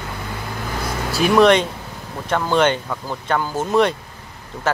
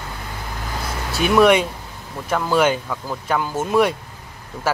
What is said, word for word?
chín mươi, một trăm mười hoặc một trăm bốn mươi. Chúng ta